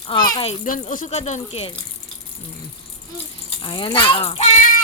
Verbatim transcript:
Okay, dun, usok ka doon, Kel. Hmm. Ayan na, oh.